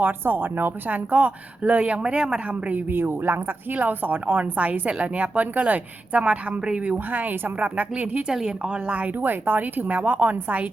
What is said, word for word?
คอร์สสอนเนาะเพราะฉะนั้นก็เลยยังไม่ได้มาทำรีวิวหลังจากที่เราสอนออนไซต์เสร็จแล้วเนี่ยเปิ้ลก็เลยจะมาทำรีวิวให้สำหรับนักเรียนที่จะเรียนออนไลน์ด้วยตอนนี้ถึงแม้ว่าออนไซต์